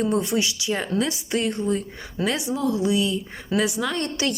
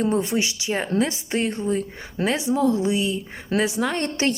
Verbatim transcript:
ви ще не встигли, не змогли, не знаєте